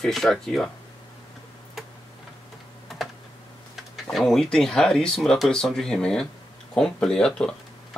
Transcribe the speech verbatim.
Fechar aqui, ó. É um item raríssimo da coleção de He-Man, completo, ó.